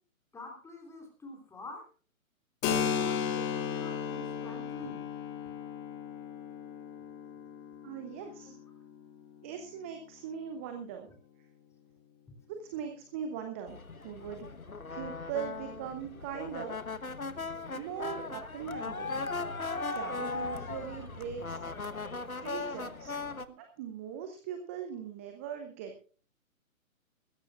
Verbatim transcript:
That place is too far. Ah, yes. It makes me wonder. Which makes me wonder, would people become kinder, more open-minded? Travel usually breaks prejudice, but most people never get